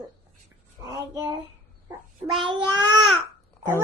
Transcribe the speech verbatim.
Bye.